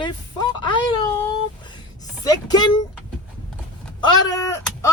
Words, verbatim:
Default item. Second order.